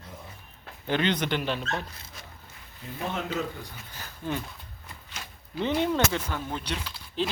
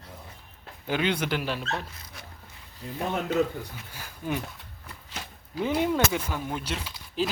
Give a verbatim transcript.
ሪዩዝድ እንዳንባል one hundred percent ምንም ነገር ሳንሞጅር